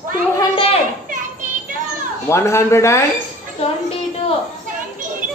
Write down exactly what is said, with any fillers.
two hundred. one hundred twenty-two.